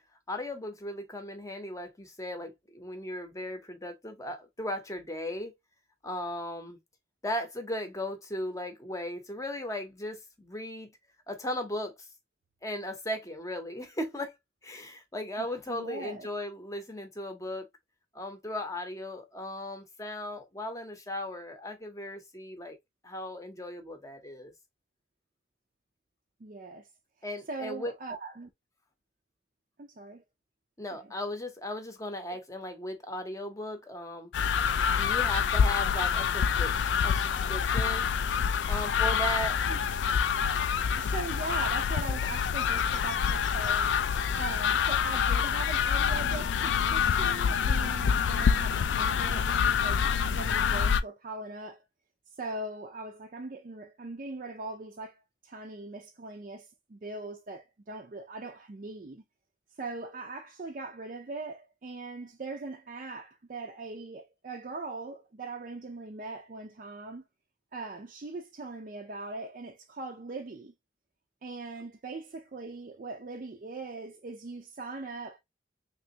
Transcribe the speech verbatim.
Audiobooks really come in handy, like you said, like when you're very productive uh, throughout your day. Um, that's a good go-to like way to really like just read a ton of books in a second, really. like like I would totally Yeah. enjoy listening to a book um through an audio um sound while in the shower. I could very see like how enjoyable that is. Yes. And and with So, um, I'm sorry. Go no, ahead. I was just I was just gonna ask, and like with audiobook, um, do you have to have like a subscrip- a subscription um for that? So yeah, that's what I was actually just about to say. Um, so I did have an audiobook subscription, and then I had to cancel it just because so many books were piling up. So I was like, I'm getting ri- I'm getting rid of all these like tiny miscellaneous bills that don't really I don't need. So I actually got rid of it, and there's an app that a a girl that I randomly met one time, um, she was telling me about it, and it's called Libby. And basically, what Libby is, is you sign up